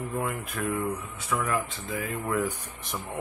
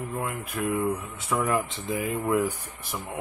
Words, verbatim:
I'm going to start out today with some